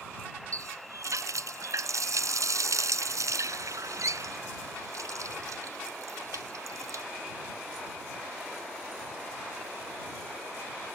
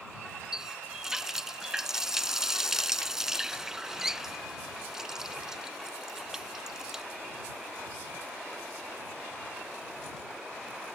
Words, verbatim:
(no speech)